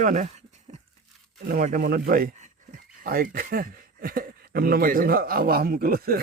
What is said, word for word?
ને એના માટે મનોજભાઈ આ એક એમના માટે આ વાહ મૂકેલો છે.